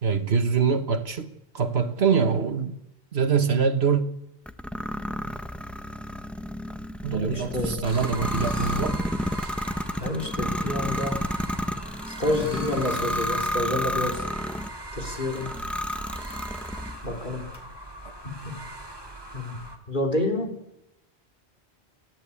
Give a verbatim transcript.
Ya gözünü açıp kapattın ya o zaten sene dört oluyor. İşte, İşte stajlarla bakacağım var. yani işte bir anda staj bilmiyorum nasıl olacak. Stajlarla biraz tırsıyorum. Bakalım. Zor değil mi?